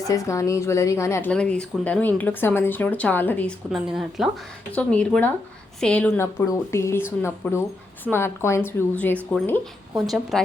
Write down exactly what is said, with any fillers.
Dresses కానీ jewellery కానీ అట్లనే తీసుకుంటాను. ఇంట్లోకి సంబంధించిన కూడా చాలా తీసుకున్నాను నేను అట్లా. సో మీరు కూడా సేల్ ఉన్నప్పుడు, డీల్స్ ఉన్నప్పుడు స్మార్ట్ కాయిన్స్ యూజ్ చేసుకోండి. కొంచెం ప్రైస్